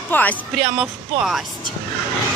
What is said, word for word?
Пасть, прямо в пасть.